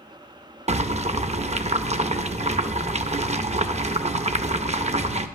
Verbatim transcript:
(no speech)